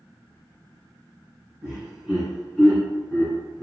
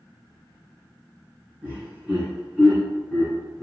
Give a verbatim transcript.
(no speech)